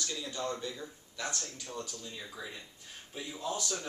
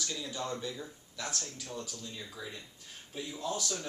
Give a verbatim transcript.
getting a dollar bigger, that's how you can tell it's a linear gradient. But you also know